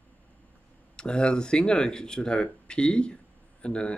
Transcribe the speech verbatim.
Uh, the thing that I should have a P and then